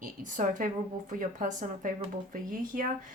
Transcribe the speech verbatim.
so favorable for your person or favorable for you here.